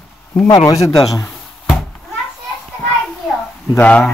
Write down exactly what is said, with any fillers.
Морозит даже. У нас есть радио. Да.